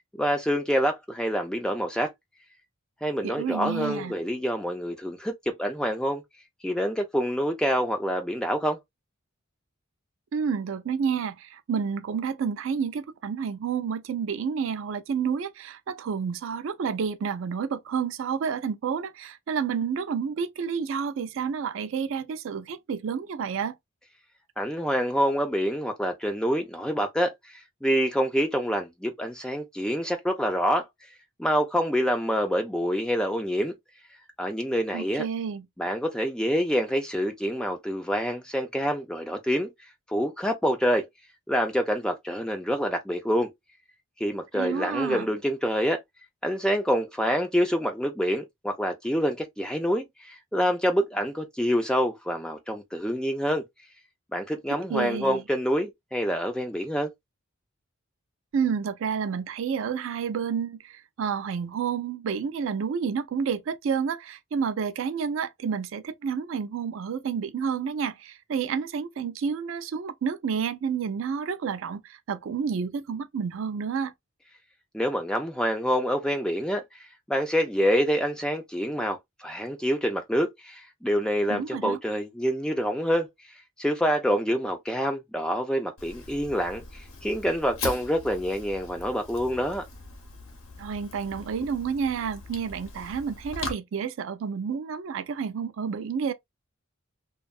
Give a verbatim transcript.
và xương che lấp hay làm biến đổi màu sắc. Hay mình nói Hiểu rồi rõ hơn nha. về lý do mọi người thường thích chụp ảnh hoàng hôn khi đến các vùng núi cao hoặc là biển đảo không? Ừm, được đó nha. Mình cũng đã từng thấy những cái bức ảnh hoàng hôn ở trên biển nè, hoặc là trên núi á, nó thường so rất là đẹp nè và nổi bật hơn so với ở thành phố đó. Nên là mình rất là muốn biết cái lý do vì sao nó lại gây ra cái sự khác biệt lớn như vậy ạ? Ảnh hoàng hôn ở biển hoặc là trên núi nổi bật á, vì không khí trong lành giúp ánh sáng chuyển sắc rất là rõ, màu không bị làm mờ bởi bụi hay là ô nhiễm. Ở những nơi này á, OK. bạn có thể dễ dàng thấy sự chuyển màu từ vàng sang cam rồi đỏ tím, phủ khắp bầu trời, làm cho cảnh vật trở nên rất là đặc biệt luôn. Khi mặt Hay trời quá lặn gần à. đường chân trời á, ánh sáng còn phản chiếu xuống mặt nước biển hoặc là chiếu lên các dãy núi, làm cho bức ảnh có chiều sâu và màu trong tự nhiên hơn. Bạn thích Thích ngắm hoàng hôn ghê. trên núi hay là ở ven biển hơn? Ừm, thật ra là mình thấy ở hai bên, ờ, hoàng hôn, biển hay là núi gì nó cũng đẹp hết trơn á. Nhưng mà về cá nhân á, thì mình sẽ thích ngắm hoàng hôn ở ven biển hơn đó nha. Vì ánh sáng phản chiếu nó xuống mặt nước nè, nên nhìn nó rất là rộng và cũng dịu cái con mắt mình hơn nữa á. Nếu mà ngắm hoàng hôn ở ven biển á, bạn sẽ dễ thấy ánh sáng chuyển màu phản chiếu trên mặt nước. Điều này làm Đúng cho rồi bầu đó. trời nhìn như rộng hơn. Sự pha trộn giữa màu cam, đỏ với mặt biển yên lặng khiến cảnh vật trông rất là nhẹ nhàng và nổi bật luôn đó. Hoàn toàn đồng ý luôn á nha. Nghe bạn tả mình thấy nó đẹp dễ sợ và mình muốn ngắm lại cái hoàng hôn ở biển ghê.